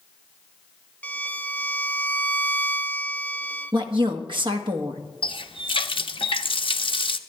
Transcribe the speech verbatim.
What yolks are for?